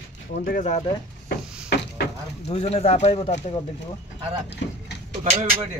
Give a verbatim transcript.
কোন থেকে যা দেয় আর দুইজনে যা পাইবো তার থেকে অর্ধেক দিব আর ভাই ভাই